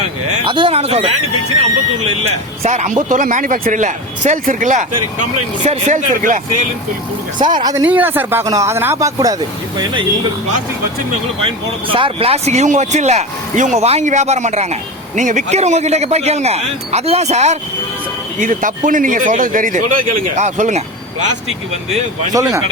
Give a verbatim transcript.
அதுதான் நான் சொல்றேன். மேனுஃபேக்சரிங் அம்பத்தூர்ல இல்ல சார். அம்பத்தூர்ல மேனுஃபேக்சர் இல்ல, சேல்ஸ் இருக்குல்ல. சரி, கம்ப்ளைன்ட் கொடுங்க சார். சேல்ஸ் இருக்குல்ல, சேல்னு சொல்லி கொடுங்க சார். அது நீங்க தான் சார் பார்க்கணும், அதை நான் பார்க்க கூடாது. இப்போ என்ன இவங்க பிளாஸ்டிக் வச்சிருந்தவங்க ஃபைன் போட கூடாது சார். பிளாஸ்டிக் இவங்க வச்சு இல்ல, இவங்க வாங்கி வியாபாரம் பண்றாங்க. நீங்க விக்கிறவங்க கிட்ட போய் கேளுங்க. அதுதான் சார், இது தப்புன்னு நீங்க சொல்றது தெரியுது. சொல்லுங்க. பிளாஸ்டிக் வந்து சொல்லுங்க.